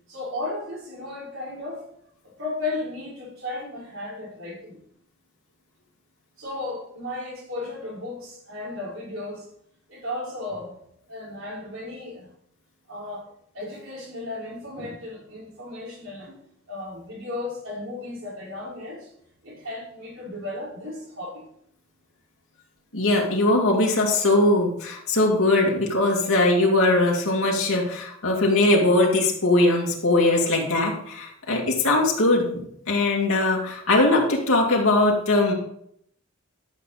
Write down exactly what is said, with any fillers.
So all of this, you know, it kind of propelled me to try my hand at writing. So my exposure to books and uh, videos, it also and, and many uh, educational and informative, informational uh, videos and movies at a young age, it helped me to develop this hobby. Yeah, your hobbies are so so good because uh, you are uh, so much uh, uh, familiar about these poems, poets like that. Uh, it sounds good, and uh, I would love to talk about um,